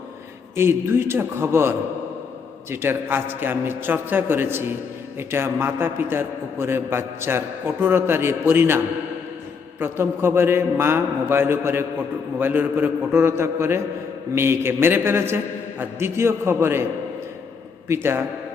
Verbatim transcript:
এই দুইটা খবর যেটার আজকে আমি চর্চা করেছি, এটা মাতা পিতার উপরে বাচ্চার কঠোরতারই পরিণাম। প্রথম খবরে মা মোবাইলের উপরে মোবাইলের উপরে কঠোরতা করে মেয়েকে মেরে ফেলেছে, আর দ্বিতীয় খবরে পিতা